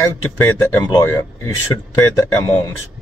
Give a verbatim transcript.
have to pay the employer. You should pay the amount